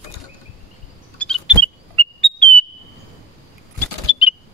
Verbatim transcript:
(no speech)